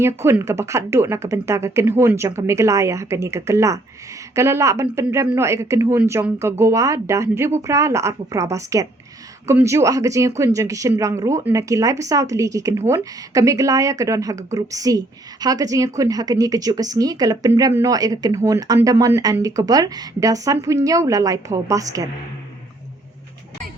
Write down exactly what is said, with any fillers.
ya khun ka bakhat du na ka benta ka kinhun jong ka Meghalaya ka ni ka kala kalala ban penrem no e ka kinhun jong ka Goa dah ribupra la arpupra basket kumju ah gajing khun jong ki shinrang ru na ki lai pasaw tli ki kinhun ka Meghalaya ka don ha group C ha gajing khun ha ka ni ka ju ka sngi kala penrem no e ka kinhun Andaman and Nicobar da san punyo la lai po basket